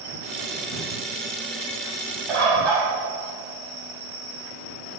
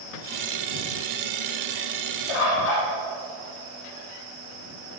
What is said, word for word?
(no speech)